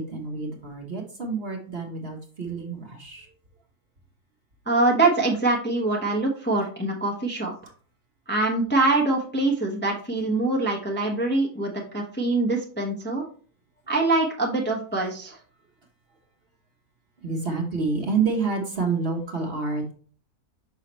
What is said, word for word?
and read or get some work done without feeling rushed. Uh, that's exactly what I look for in a coffee shop. I'm tired of places that feel more like a library with a caffeine dispenser. I like a bit of buzz. Exactly. And they had some local art